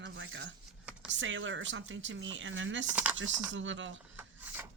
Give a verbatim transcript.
kind of like a sailor or something to me. And then this just is a little